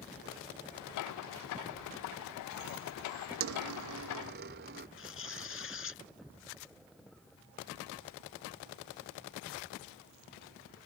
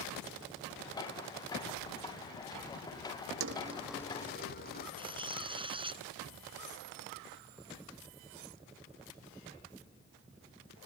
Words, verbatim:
(no speech)